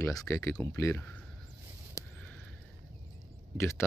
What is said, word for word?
las que hay que cumplir. Yo estaba